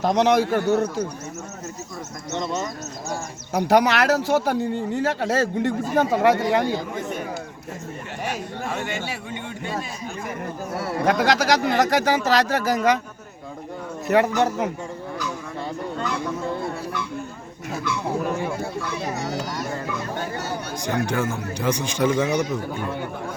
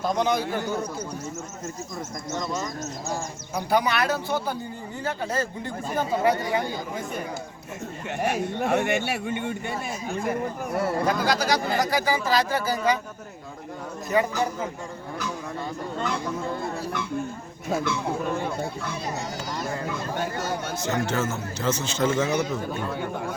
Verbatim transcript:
తమ ನಾವು ఇక్కడ దూరుతుంది ನಮ್ಮ ತಮ್ಮ ಆಡನ್ ಸೋತ ನೀನು ನೀನ ಕಡೆ ಗುಂಡಿ ಗುಡ್ತಿದಂತ ರಾತ್ರಿ ಯಾನಿ ಅವರೆಲ್ಲ ಗುಂಡಿ ಗುಡ್ತಾನೆ ಗತ ಗತ ಗತ ನಡಕೈತ ಅಂತ ರಾತ್ರಿ ಗಂಗಾ ಕೇಳದ್ ಬರ್ತದ ಸಂಜೆ ನಮ್ಮ ಜಾಸ್ತಿ ಸ್ಟೈಲ್ ಬಂಗಾದ